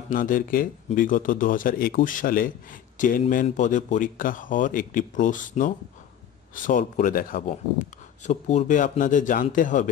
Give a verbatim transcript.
আপনাদেরকে বিগত দু হাজার একুশ সালে চেইনম্যান পদে পরীক্ষা হওয়ার একটি প্রশ্ন সলভ করে দেখাবো। সো পূর্বে আপনাদের জানতে হবে